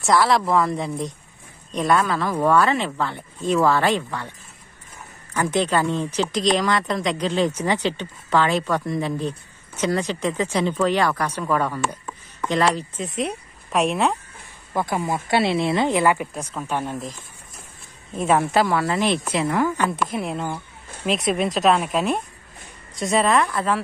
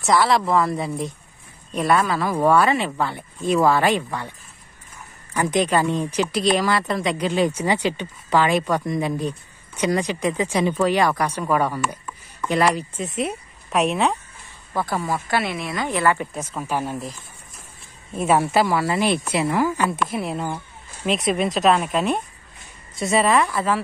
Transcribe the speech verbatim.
చాలా బాగుందండి. ఇలా మనం ఓరని ఇవ్వాలి, ఈ ఓర ఇవ్వాలి. అంతేకాని చెట్టుకి ఏమాత్రం దగ్గరలో ఇచ్చినా చెట్టు పాడైపోతుందండి. చిన్న చెట్టు అయితే చనిపోయే అవకాశం కూడా ఉంది. ఇలా ఇచ్చేసి పైన ఒక మొక్కని నేను ఇలా పెట్టేసుకుంటానండి. ఇదంతా మొన్ననే ఇచ్చాను, అందుకే నేను మీకు చూపించడానికని. చూసారా అదంతా